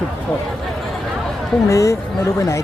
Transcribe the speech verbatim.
พรุ่งนี้ไม่รู้ไปไหน